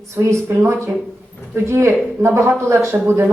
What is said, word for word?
своїй спільноті, тоді набагато легше буде